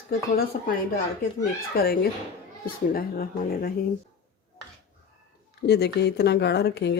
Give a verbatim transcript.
इसको थोड़ा सा पानी डाल के तो मिक्स करेंगे। बिस्मिल्लाहिर्रहमानिर्रहीम। ये देखिए इतना गाढ़ा रखेंगे।